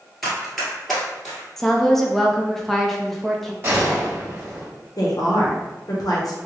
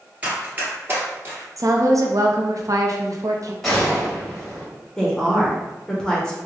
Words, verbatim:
Salvos of welcome were fired from the Fort King. "They are," replied